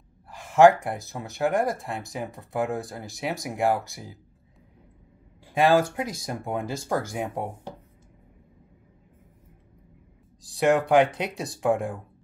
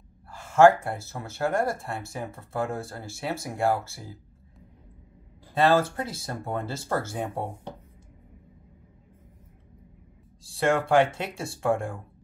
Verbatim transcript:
Alright guys, so I'm going to show you how to timestamp for photos on your Samsung Galaxy. Now it's pretty simple, and just for example, so if I take this photo